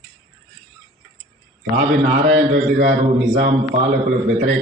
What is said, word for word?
రావి నారాయణ రెడ్డి గారు నిజాం పాలకులకు వ్యతిరేక